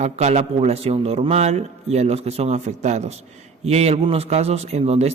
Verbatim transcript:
acá la población normal y a los que son afectados. Y hay algunos casos en donde